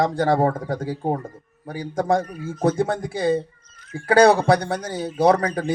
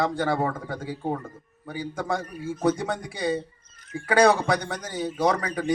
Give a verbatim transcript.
గ్రామ జనాభా ఉంటుంది, పెద్దగా ఎక్కువ ఉండదు. మరి ఇంత ఈ కొద్ది మందికే ఇక్కడే ఒక పది మందిని గవర్నమెంట్